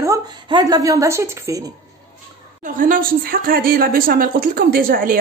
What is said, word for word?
لهم هاد لا فيوند هاشي تكفيني. هنا واش نسحق هذه لا بيشاميل قلت لكم ديجا عليها